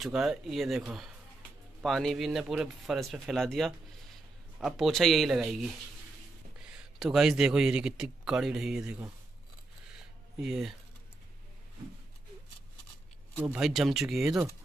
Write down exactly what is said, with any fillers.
चुका है। ये देखो पानी भी इन्हें पूरे फर्श पे फैला दिया। अब पोछा यही लगाएगी। तो गाइस देखो ये कितनी गाड़ी रही है, देखो ये तो भाई जम चुकी है ये तो।